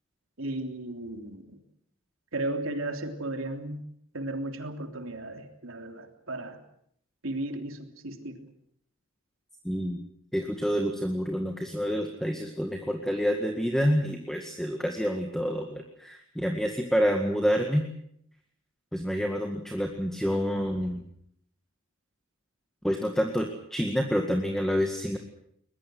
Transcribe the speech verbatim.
y creo que allá se podrían tener muchas oportunidades, la verdad, para vivir y subsistir. Sí, he escuchado de Luxemburgo, ¿no? Que es uno de los países con mejor calidad de vida y pues educación y todo, bueno. Y a mí así para mudarme, pues me ha llamado mucho la atención, pues no tanto China, pero también a la vez Singapur.